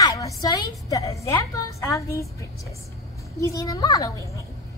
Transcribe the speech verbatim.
I will show you the examples of these bridges using a model we made.